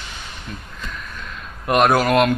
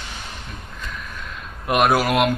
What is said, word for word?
Oh, I don't know. I'm